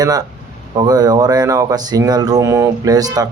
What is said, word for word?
ఒక ఎవరైనా ఒక సింగిల్ రూము ప్లేస్ తక్కువ